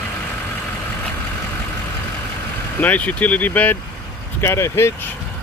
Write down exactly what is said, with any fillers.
Nice utility bed. It's got a hitch.